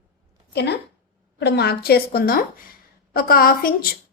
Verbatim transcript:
ఓకేనా, ఇప్పుడు మార్క్ చేసుకుందాం. ఒక హాఫ్ ఇంచ్